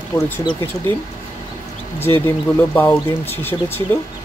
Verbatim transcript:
পড়েছিল কিছুদিন, যে ডিমগুলো বাউ ডিম হিসেবে ছিল